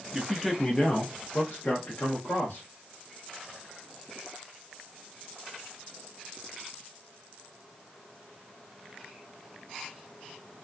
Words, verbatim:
If you take me down, Buck's got to come across.